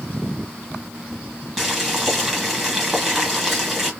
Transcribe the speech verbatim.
(no speech)